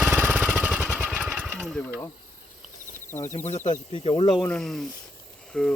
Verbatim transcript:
하면 되고요. 어, 지금 보셨다시피 이렇게 올라오는 그